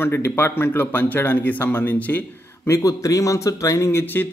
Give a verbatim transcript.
డిపార్ట్మెంట్లో పనిచేయడానికి సంబంధించి మీకు త్రీ మంత్స్ ట్రైనింగ్ ఇచ్చి